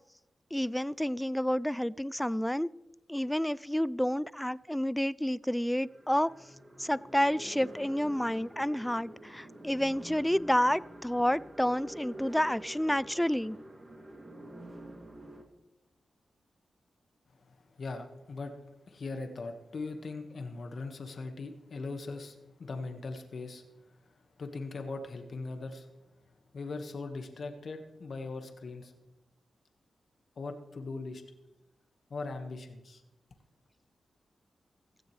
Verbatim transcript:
Even thinking about the helping someone, even if you don't act immediately, create a subtle shift in your mind and heart. Eventually that thought turns into the action naturally. Yeah, but here a thought. Do you think a modern society allows us the mental space to think about helping others? We were so distracted by our screens, our to do list, our ambitions.